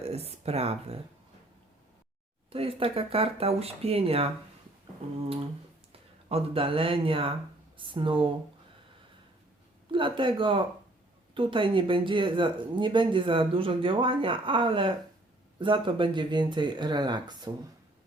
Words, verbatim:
sprawy. To jest taka karta uśpienia, oddalenia, snu. Dlatego tutaj nie będzie za, nie będzie za dużo działania, ale za to będzie więcej relaksu.